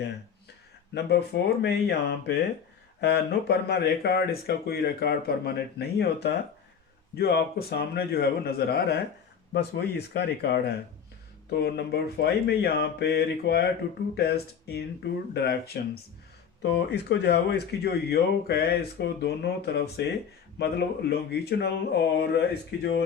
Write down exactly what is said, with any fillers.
Number four में यहाँ पे नो परमानेंट रिकॉर्ड, इसका कोई रिकॉर्ड परमानेंट नहीं होता। जो आपको सामने जो है वो नज़र आ रहा है बस वही इसका रिकॉर्ड है। तो नंबर फाइव में यहाँ पे require to to test in to directions, तो इसको जो है वो इसकी जो योक है इसको दोनों तरफ से मतलब लॉन्गिट्यूडनल और इसकी जो